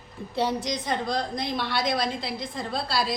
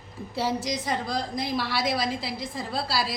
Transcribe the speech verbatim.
त्यांचे सर्व नाही महादेवाने त्यांचे सर्व कार्य